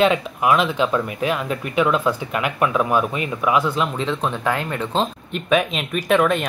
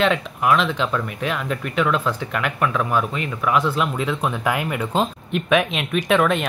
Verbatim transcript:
Redirect ஆனதுக்கு அப்புறமேட்டு அங்கே ட்விட்டரோட ஃபஸ்ட்டு கனெக்ட் பண்ணுற மாதிரி இருக்கும். இந்த ப்ராசஸ்லாம் முடிகிறதுக்கு கொஞ்சம் டைம் எடுக்கும். இப்போ என் ட்விட்டரோட